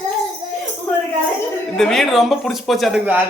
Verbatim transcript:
இந்த வீடு ரொம்ப பிடிச்சி போச்சாட்டுக்குது.